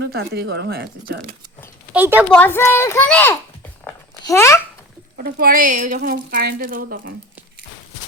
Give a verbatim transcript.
তাড়াতাড়ি গরম হয়ে যাচ্ছে। চল এইটা বসো এখানে। হ্যাঁ ওটা পরে যখন কারেন্টে দেবো তখন।